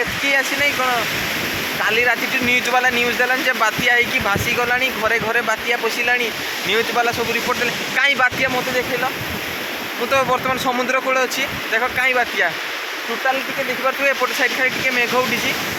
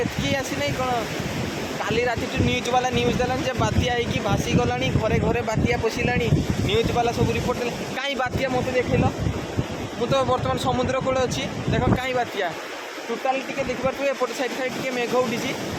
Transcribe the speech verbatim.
ଏତିକି ଆସିନାହିଁ କ'ଣ କାଲି ରାତିଠୁ ନ୍ୟୁଜ୍ ବାଲା ନ୍ୟୁଜ୍ ଦେଲାଣି ଯେ ବାତ୍ୟା ହେଇକି ଭାସି ଗଲାଣି, ଘରେ ଘରେ ବାତ୍ୟା ପଶିଲାଣି। ନ୍ୟୁଜ୍ ବାଲା ସବୁ ରିପୋର୍ଟ ଦେଲେ। କାହିଁ ବାତ୍ୟା ମୋତେ ଦେଖେଇଲ? ମୁଁ ତ ବର୍ତ୍ତମାନ ସମୁଦ୍ର କୂଳେ ଅଛି। ଦେଖ କାହିଁ ବାତ୍ୟା ଟୋଟାଲି ଟିକେ ଦେଖିପାରୁଥିବେ ଏପଟ ସାଇଡ଼୍ ଖାଲି ଟିକେ ମେଘ ଉଠିଛି।